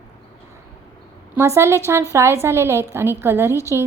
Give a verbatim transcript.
मसाले छान फ्राय झालेले आहेत आणि कलरही चेंज